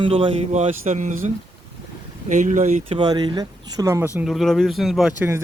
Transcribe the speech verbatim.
dolayı bu ağaçlarınızın Eylül ayı itibariyle sulamasını durdurabilirsiniz bahçenizde.